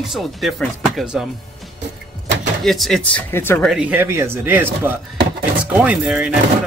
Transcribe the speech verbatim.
makes a difference because um, it's it's it's already heavy as it is, but it's going there, and I put